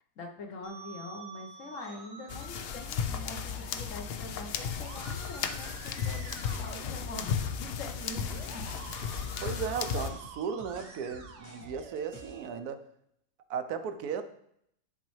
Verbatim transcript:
Dá pra pegar um avião, mas sei lá, ainda não tem essa possibilidade de pegar um avião, né? Pois é, o que é um absurdo, né? Porque devia ser assim, ainda. Até porque